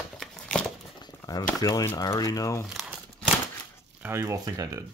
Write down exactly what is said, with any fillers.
I have a feeling I already know how you all think I did.